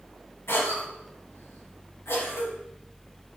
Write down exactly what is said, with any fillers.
(no speech)